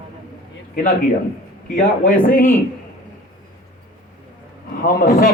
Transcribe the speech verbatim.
कि ना किया? किया। वैसे ही हम सब